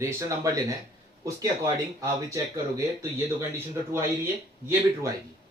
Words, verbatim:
Register number लेना है, उसके अकॉर्डिंग आप चेक करोगे तो ये दो कंडीशन तो ट्रू आ ही रही है, ये भी ट्रू आएगी।